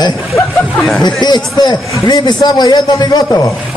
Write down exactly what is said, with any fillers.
Vi ste, vi bi samo jednom i gotovo.